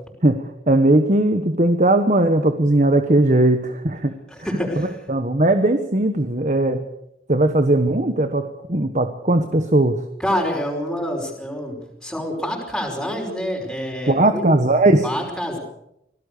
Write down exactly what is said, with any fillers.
É meio que, que tem que ter as manhas para cozinhar daquele jeito. Então, mas é bem simples. É, você vai fazer muito? É para quantas pessoas? Cara, é umas, é um- são quatro casais, né? É, Quatro casais? quatro casais.